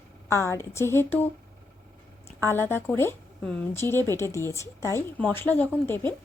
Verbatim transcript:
আর যেহেতু আলাদা করে জিরে বেটে দিয়েছি, তাই মশলা যখন দেবেন